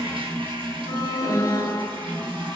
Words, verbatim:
(no speech)